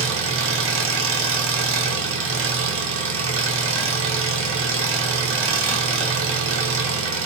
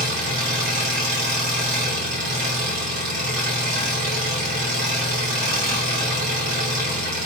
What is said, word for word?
(no speech)